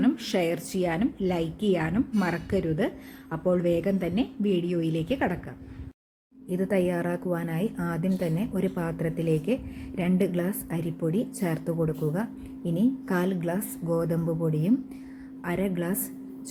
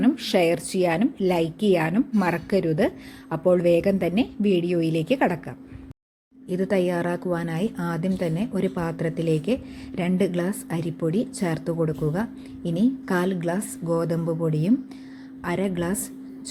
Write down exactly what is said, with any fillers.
Share ചെയ്യാനും like ചെയ്യാനും മറക്കരുത്. അപ്പോൾ വേഗം തന്നെ വീഡിയോയിലേക്ക് കടക്കാം. ഇത് തയ്യാറാക്കുവാനായി ആദ്യം തന്നെ ഒരു പാത്രത്തിലേക്ക് രണ്ട് ഗ്ലാസ് അരിപ്പൊടി ചേർത്ത് കൊടുക്കുക. ഇനി കാൽ ഗ്ലാസ് ഗോതമ്പ് പൊടിയും അര ഗ്ലാസ്